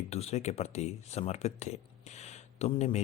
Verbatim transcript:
एक दूसरे के प्रति समर्पित थे। तुमने मेरी